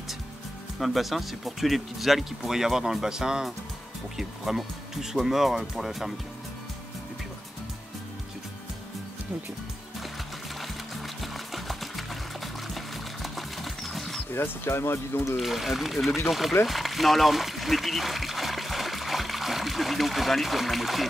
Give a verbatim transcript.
dans le bassin, c'est pour tuer les petites algues qu'il pourrait y avoir dans le bassin, pour qu'il vraiment tout soit mort pour la fermeture. Et puis voilà, c'est tout. Ok. Et là c'est carrément un bidon de. Un, le bidon complet? Non, alors je mets dix litres. Le bidon fait vingt litres, on met la moitié.